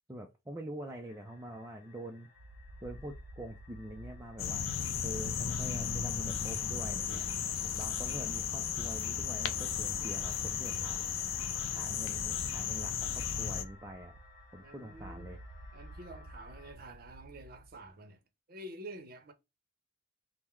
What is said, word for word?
คือแบบเขาไม่รู้อะไรเลยแต่เขามาแบบว่าโดนโดนพวกโกงกินอะไรเงี้ยมาแบบว่าเออฉันก็ได้รับผลกระทบด้วยอะไรเงี้ยบางคนก็มีครอบครัวนี้ด้วยก็สูญเสียกับคนที่หาหาเงินหาเงินหลักของครอบครัวนี้ไปอ่ะผมพูดสงสารเลยงั้นพี่ลองถามว่าในฐานะน้องเรียนรัฐศาสตร์มาเนี่ยเอ้ยเรื่องเนี้ยมัน